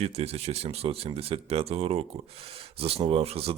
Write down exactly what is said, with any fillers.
тисяча сімсот сімдесят п'ятого року, заснувавши за